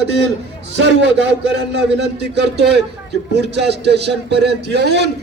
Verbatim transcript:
सर्व गावकऱ्यांना विनंती करतोय की पुढच्या स्टेशन पर्यंत येऊन